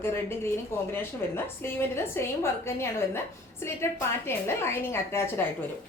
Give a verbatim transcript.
റെഡും ഗ്രീനും കോമ്പിനേഷൻ വരുന്ന സ്ലീവിൻ്റെ സെയിം വർക്ക് തന്നെയാണ് വരുന്നത്. സ്ലിറ്റഡ് പാറ്റേണിൽ ലൈനിങ് അറ്റാച്ച്ഡ് ആയിട്ട് വരും.